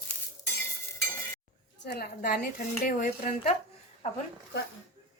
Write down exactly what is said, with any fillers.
चला दाणे थंडे होईपर्यंत आपण